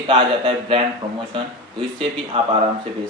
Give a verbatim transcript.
कहा जाता है ब्रांड प्रमोशन, तो इससे भी आप आराम से बेच